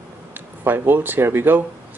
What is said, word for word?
five volts, here we go.